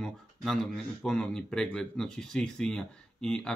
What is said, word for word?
nanovi ponovni pregled, znači svih svinja i